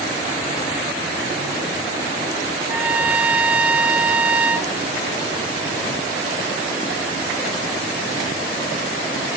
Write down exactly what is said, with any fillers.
(no speech)